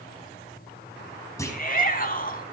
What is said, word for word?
Damn!